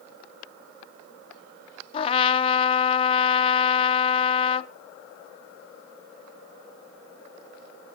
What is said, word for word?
(no speech)